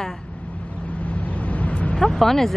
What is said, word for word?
How fun is it?